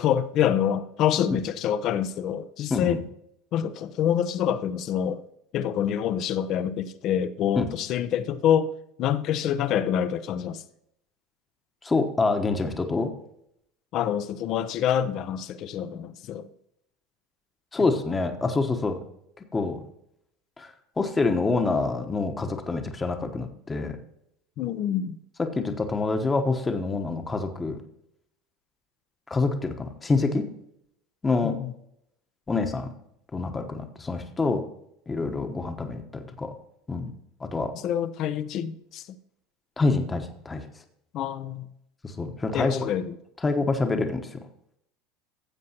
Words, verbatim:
とやるのは楽しくめちゃくちゃわかるんですけど、実際、うん、なんか友達とかっていうのはその、やっぱこう日本で仕事辞めてきて、ぼーっとしてみたい人と、何かしら仲良くなるみたいな感じなんです。そう、あ、現地の人とあの、その友達が、みたいな話だけしてたと思うんですよ。そうですね。あ、そうそうそう。結構、ホステルのオーナーの家族とめちゃくちゃ仲良くなって、うん、さっき言ってた友達はホステルのオーナーの家族、家族っていうのかな、親戚のお姉さんと仲良くなって、その人といろいろご飯食べに行ったりとか、うん、あとは。それはタイ人ですか？タイ人、タイ人、タイ人です。ああ。そうそう。タイ語、タイ語が喋れるんですよ。